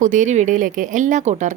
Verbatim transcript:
പുതിയൊരു വീഡിയോയിലേക്ക് എല്ലാ കൂട്ടുകാർക്കും